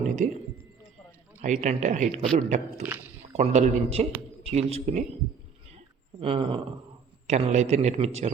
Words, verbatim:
ఇది హైట్ అంటే హైట్ కాదు, డెప్త్. కొండల నుంచి చీల్చుకుని కెనాల్ అయితే నిర్మించారు.